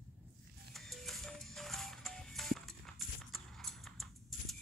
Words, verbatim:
(no speech)